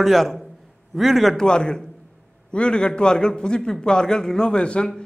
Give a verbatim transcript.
வீடு கட்டுவார்கள் வீடு கட்டுவார்கள் புதுப்பிப்பார்கள் ரினோவேஷன்